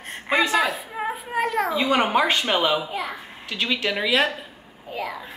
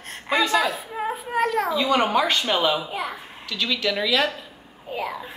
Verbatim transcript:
What are you saying? You want a marshmallow? Yeah. Did you eat dinner yet? Yeah.